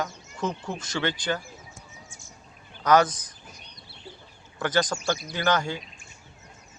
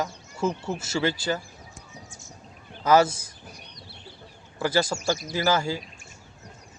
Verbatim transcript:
खूप खूप शुभेच्छा। आज प्रजासत्ताक दिन आहे।